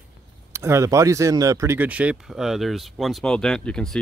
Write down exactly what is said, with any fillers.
Uh, the body's in uh, pretty good shape. Uh, there's one small dent you can see